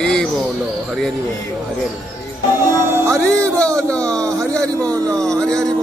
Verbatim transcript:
हरी बोलो हरी हरी बोलो हरी हरी हरी बोलो हरी हरी बोलो हरी हरी।